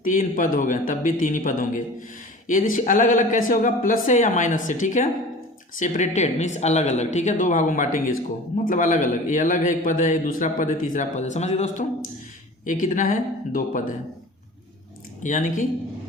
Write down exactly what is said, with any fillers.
तीन पद हो गए, तब भी तीन ही पद होंगे। यदि अलग अलग कैसे होगा, प्लस से या माइनस से, ठीक है, सेपरेटेड मीन्स अलग अलग, ठीक है, दो भागों में बांटेंगे इसको, मतलब अलग अलग, ये अलग है एक पद है, ये दूसरा पद है, तीसरा पद है, समझ गए दोस्तों। ये कितना है, दो पद है, यानी कि